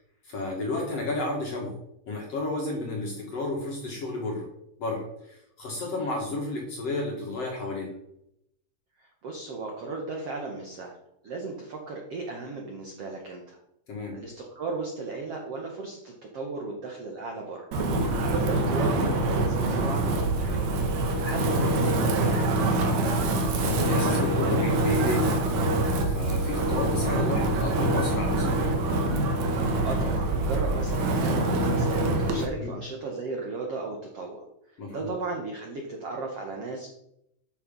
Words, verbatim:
فدلوقتي أنا جالي عرض شبهه ومحتار أوازن بين الاستقرار وفرصة الشغل بره بره، خاصة مع الظروف الاقتصادية اللي بتتغير حوالينا. بص هو القرار ده فعلا مش سهل. لازم تفكر ايه أهم بالنسبة لك انت، تمام. الاستقرار وسط العيلة ولا فرصة التطور والدخل الأعلى بره. وانت بتوازن توازن بصراحة حدد اهتماماتك الحقيقية. الإحساس بالوزن بيضايقني، ففي خطوات تساعد الواحد يقدر يأثر على نفسه. اه طبعا جرب مثلا تكتب ملاحظات وتشارك في أنشطة زي الرياضة أو التطوع. ده مفهوم. طبعا بيخليك تتعرف على ناس